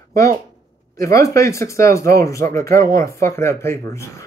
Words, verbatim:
Well, if I was paid six thousand dollars or something, I kind of want to fucking have papers.